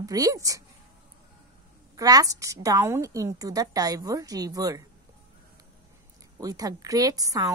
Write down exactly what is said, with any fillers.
bridge crashed down into the Tiber River with a great sound.